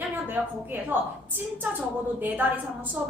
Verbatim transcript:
왜냐면 내가 거기에서 진짜 적어도 네 달 이상은 수업을